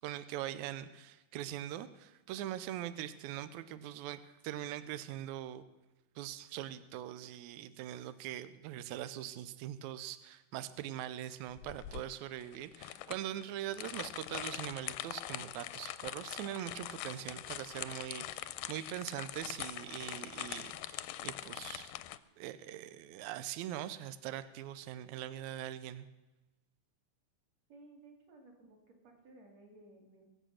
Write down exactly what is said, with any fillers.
con el que vayan creciendo, pues se me hace muy triste, ¿no? Porque pues van- terminan creciendo pues solitos y, y teniendo que regresar a sus instintos más primales, ¿no? Para poder sobrevivir. Cuando en realidad las mascotas, los animalitos como gatos y perros tienen mucho potencial para ser muy, muy pensantes y, y, y- y, pues eh, así, ¿no? O sea, estar activos en, en la vida de alguien. Sí, de hecho, o sea, como que parte de ahí de,